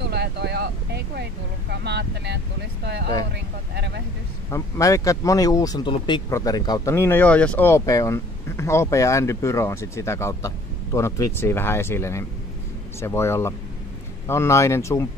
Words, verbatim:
Tulee toi, ei kun ei tullutkaan. Mä ajattelin, että tulisi toi aurinkotervehdys. No, mä veikkaan, että moni uusi on tullut Big Brotherin kautta. Niin no joo, jos O P, on, O P ja Andy Pyro on sit sitä kautta tuonut Twitchiin vähän esille, niin se voi olla. On nainen, zumpi.